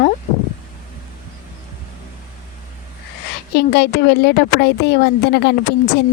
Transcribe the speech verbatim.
ఇంకైతే వెళ్ళేటప్పుడు అయితే ఈ వంతెన కనిపించింది.